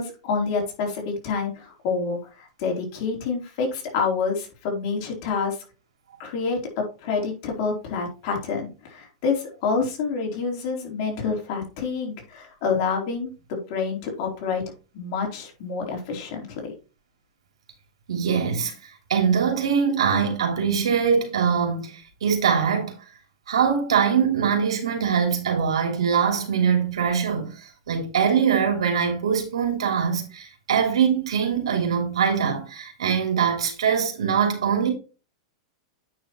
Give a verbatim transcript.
only at specific time or dedicating fixed hours for major tasks create a predictable plat- pattern. This also reduces mental fatigue, allowing the brain to operate much more efficiently. Yes, and the thing I appreciate um, is that how time management helps avoid last minute pressure. Like earlier, when I postponed tasks, everything uh, you know piled up, and that stress not only